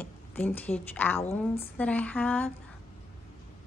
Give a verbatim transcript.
vintage owls that I have.